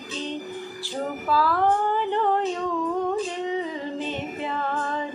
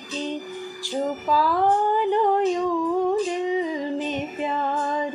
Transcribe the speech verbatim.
छुपा लो यूं दिल में प्यार।